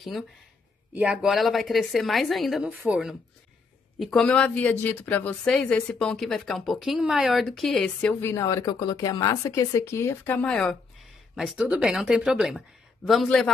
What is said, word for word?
E agora ela vai crescer mais ainda no forno. E como eu havia dito pra vocês, esse pão aqui vai ficar um pouquinho maior do que esse. Eu vi na hora que eu coloquei a massa que esse aqui ia ficar maior. Mas tudo bem, não tem problema. Vamos levar